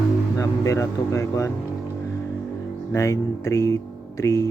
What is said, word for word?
number ato kay kuan nine three three